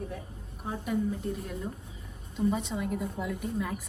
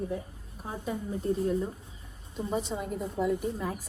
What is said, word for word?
ಇದೆ cotton material ತುಂಬ ಚೆನ್ನಾಗಿದೆ ಕ್ವಾಲಿಟಿ ಮ್ಯಾಕ್ಸ್